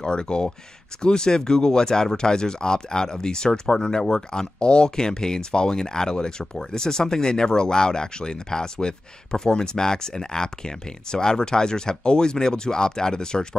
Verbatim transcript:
article. Exclusive, Google lets advertisers opt out of the search partner network on all campaigns following an Adelytics report. This is something they never allowed actually in the past with Performance Max and app campaigns. So advertisers have always been able to opt out of the search